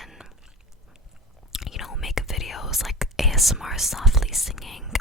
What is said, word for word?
you know, make videos like A S M R softly singing